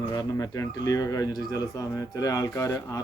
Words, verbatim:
കാരണം മെറ്റേണിറ്റി ലീവൊക്കെ കഴിഞ്ഞിട്ട് ചില സമയം ചില ആൾക്കാർ